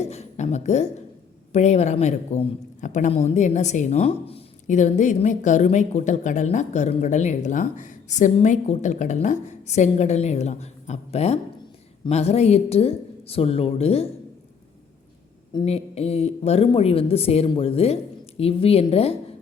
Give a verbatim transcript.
நமக்கு பிழை வராமல் இருக்கும். அப்போ நம்ம வந்து என்ன செய்யணும், இதை வந்து இதுவுமே கருமை கூட்டல் கடல்னால் கருங்கடல்னு எழுதலாம், செம்மை கூட்டல் கடல்னால் செங்கடல்னு எழுதலாம். அப்போ மகர ஈற்று சொல்லோடு வருமொழி வந்து சேரும் பொழுது இவ்வி என்ற